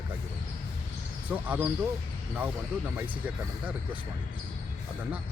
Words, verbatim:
ಬೇಕಾಗಿರೋದು. ಸೊ ಅದೊಂದು ನಾವು ಬಂದು ನಮ್ಮ ಐ ಸಿ ಜೆ ಕಡೆಯಿಂದ ರಿಕ್ವೆಸ್ಟ್ ಮಾಡಿದ್ವಿ. ಅದನ್ನು